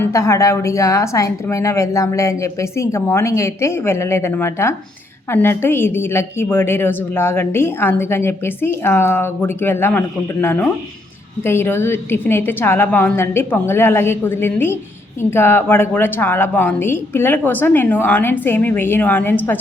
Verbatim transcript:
అంత హడావుడిగా సాయంత్రమైనా వెళ్దాంలే అని చెప్పేసి ఇంకా మార్నింగ్ అయితే వెళ్ళలేదనమాట. అన్నట్టు ఇది లక్కీ బర్త్డే రోజు వ్లాగ్ అండి, అందుకని చెప్పేసి గుడికి వెళ్దాం అనుకుంటున్నాను. ఇంకా ఈరోజు టిఫిన్ అయితే చాలా బాగుందండి, పొంగలి అలాగే కుదిరింది, ఇంకా వడ కూడా చాలా బాగుంది. పిల్లల కోసం నేను ఆనియన్స్ ఏమీ వేయను, ఆనియన్స్ పచ్చి